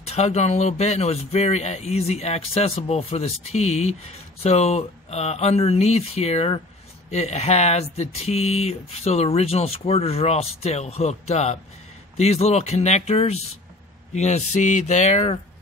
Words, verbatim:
tugged on a little bit, and it was very easy accessible for this T. So uh, underneath here, it has the T, so the original squirters are all still hooked up. These little connectors, you're going to see there,